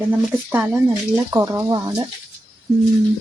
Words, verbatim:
നമുക്ക് സ്ഥലം നല്ല കുറവാണ്.